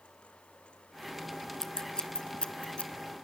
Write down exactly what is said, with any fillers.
(no speech)